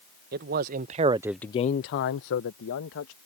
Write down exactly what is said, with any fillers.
It was imperative to gain time so that the untouched